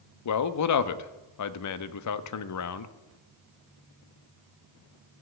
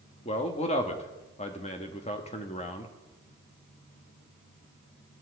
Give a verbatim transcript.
Well, what of it? I demanded without turning around.